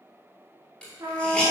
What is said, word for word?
(no speech)